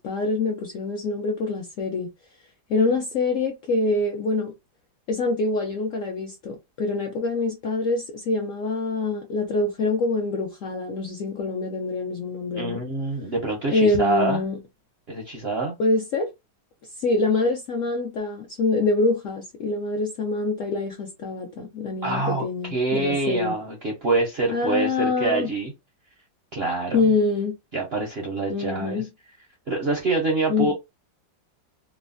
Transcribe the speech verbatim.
padres me pusieron ese nombre por la serie. Era una serie que, bueno, es antigua, yo nunca la he visto, pero en la época de mis padres se llamaba, la tradujeron como Embrujada, no sé si en Colombia tendría el mismo nombre o no. Mm, de pronto hechizada. Em, ¿Es hechizada? ¿Puede ser? Sí, la madre es Samantha, son de, de brujas, y la madre es Samantha y la hija es Tabitha, la niña Ah, ok. pequeña de la serie. Ah, que puede ser, puede ser que Ah, allí. Claro, mm, ya aparecieron las ujú, llaves. Pero, ¿sabes que yo tenía mm, po?